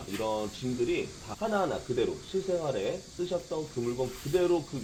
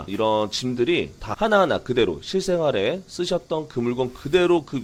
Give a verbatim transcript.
이런 짐들이 다 하나하나 그대로 실생활에 쓰셨던 그 물건 그대로 그